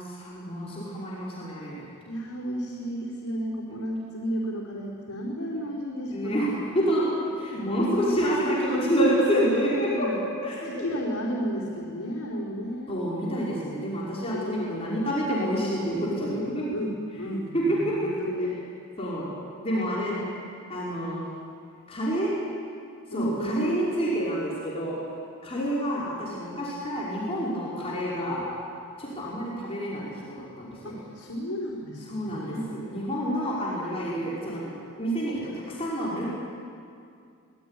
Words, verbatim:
ものすごくハマりましたね。いやー、美味しいですよね。ココナッツミルクのカレーってなんであんな美味しいんでしょうね。ね、ものすごく幸せな気持ちになりますよね。うん。好き嫌いがあるんですけどね、あれもね。そう、みたいですね。でも私はとにかく何食べても美味しいっていうことに。うんうん。ほんとに。そう。でもあれ、あの、カレーそう、カレーについてなんですけど、カレーは私昔から日本のカレーがちょっとあんまり食べれない人だったんですあ、よ。そうなんですそうなんです。ね。日本のあのいわゆるその店に行くとたくさんのル